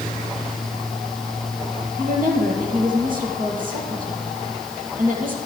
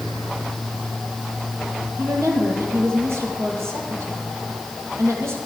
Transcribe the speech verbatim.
He remembered that he was Mister Floyd's secretary, and that Miss